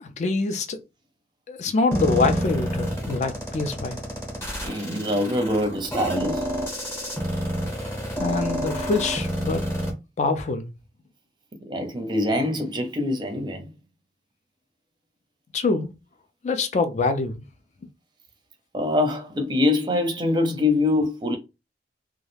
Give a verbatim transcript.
At least it's not the Wi-Fi router like P S five. Mm, router but stylish. And the fridge but powerful. I think design subjective is anyway. True. Let's talk value. Uh, the P S five standards give you full